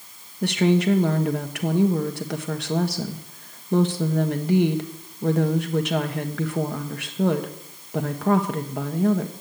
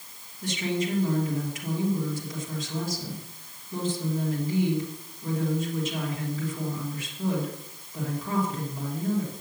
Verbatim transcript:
The stranger learned about twenty words at the first lesson. Most of them, indeed, were those which I had before understood, but I profited by the other.